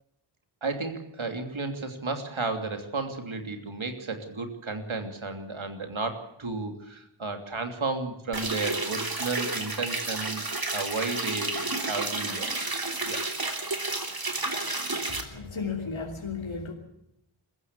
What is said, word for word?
I think uh, influencers must have the responsibility to make such good contents and and not to uh, transform from their original intention uh, why they have been there. Yeah. Absolutely, absolutely. I do.